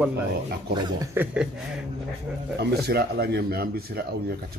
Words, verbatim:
wallahi akorobo ambisira ala nyame ambisira awnya kati